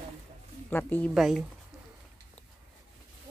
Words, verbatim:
matibay.